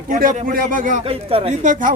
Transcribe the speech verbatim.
पुढे पुढे बघा इथं